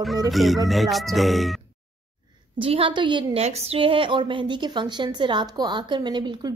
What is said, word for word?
और मेरे फेवरेट गुलाब जामुन। जी हाँ, तो ये नेक्स्ट डे है और मेहंदी के फंक्शन से रात को आकर मैंने बिल्कुल